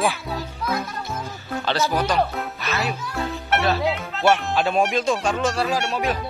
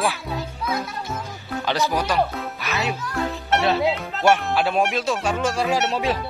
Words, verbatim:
Wah, ada sepotong. Ayo, ada. Wah, ada mobil tuh. Tar dulu, tar dulu, ada mobil.